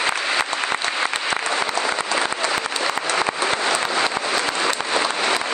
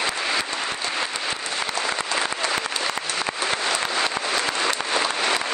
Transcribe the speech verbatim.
(no speech)